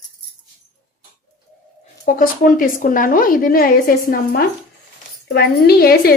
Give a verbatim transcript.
ఒక స్పూన్ తీసుకున్నాను. ఇది వేసేసినమ్మా. ఇవన్నీ వేసే